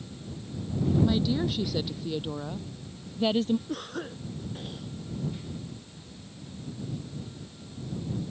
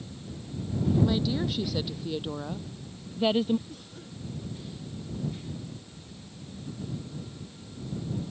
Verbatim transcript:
"My dear," she said to Theodora, "that is the